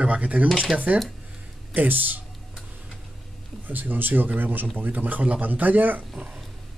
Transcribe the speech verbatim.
Lo que tenemos que hacer es, a ver si consigo que veamos un poquito mejor la pantalla.